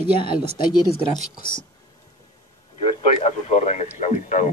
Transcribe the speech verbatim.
ya a los talleres gráficos. Yo estoy a sus órdenes, Laurita.